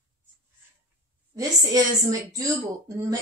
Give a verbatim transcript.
This is McDougal.